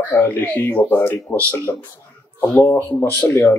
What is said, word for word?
alihi wa barik wa sallam. Allahumma salli ala